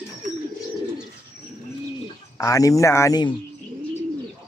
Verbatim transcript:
Anim na, anim.